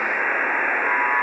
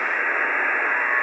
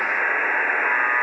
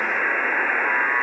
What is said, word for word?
(no speech)